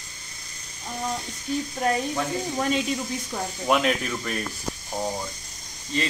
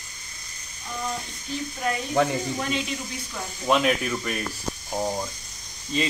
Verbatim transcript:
इसकी price one eighty rupees square one eighty rupees. और ये